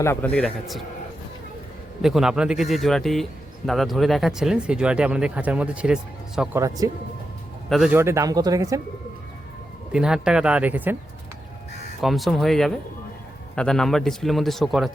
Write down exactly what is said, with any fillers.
তাহলে আপনাদেরকে দেখাচ্ছি। দেখুন আপনাদেরকে যে জোড়াটি দাদা ধরে দেখাচ্ছিলেন সেই জোড়াটি আপনাদের খাঁচার মধ্যে ছেড়ে শখ করাচ্ছি। দাদা জোড়াটির দাম কত রেখেছেন? তিন হাজার টাকা দাদা রেখেছেন, কমসম হয়ে যাবে। দাদার নাম্বার ডিসপ্লের মধ্যে শো করাচ্ছি।